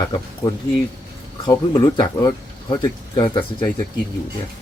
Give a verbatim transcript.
กับคนที่เขาเพิ่งมารู้จักแล้วเขาจะการตัดสินใจจะกินอยู่เนี่ย